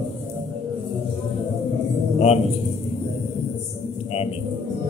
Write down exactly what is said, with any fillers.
Amin. Amin.